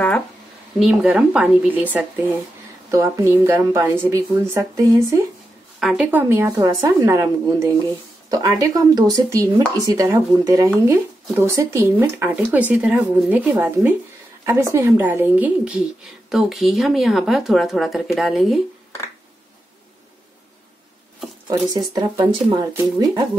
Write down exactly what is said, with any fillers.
आप नीम गर्म पानी भी ले सकते हैं, तो आप नीम गर्म पानी से भी गूंद सकते हैं इसे। आटे को हम यहाँ थोड़ा सा नरम गूंदेंगे। तो आटे को हम दो से तीन मिनट इसी तरह गूंदते रहेंगे। दो से तीन मिनट आटे को इसी तरह गूंदने के बाद में अब इसमें हम डालेंगे घी। तो घी हम यहाँ पर थोड़ा थोड़ा करके डालेंगे और इसे इस तरह पंच मारते हुए